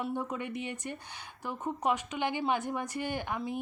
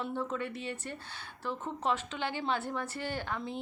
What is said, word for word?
বন্ধ করে দিয়েছে। তো খুব কষ্ট লাগে মাঝে মাঝে। আমি